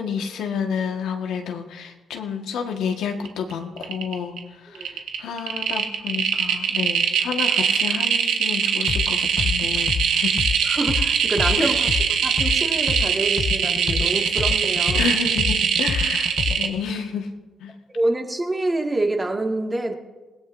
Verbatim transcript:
있으면은 아무래도 좀 서로 얘기할 것도 많고 하다 보니까 네 하나 같이 하시면 좋으실 것 같은데 이거 남편분께서 같은 취미를 가지고 계신다는 게 너무 부럽네요. 네. 오늘 취미에 대해서 얘기 나눴는데